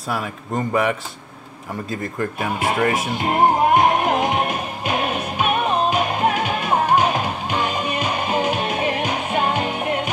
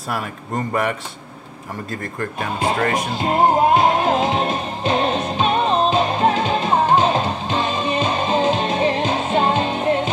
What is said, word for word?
Sonic boombox. I'm going to give you a quick demonstration.